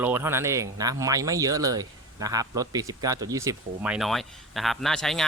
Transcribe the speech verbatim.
โลเท่านั้นเองนะไม่ไม่เยอะเลยนะครับรถปี สิบเก้าจุดยี่สิบ โหไม่น้อยนะครับน่าใช้งาน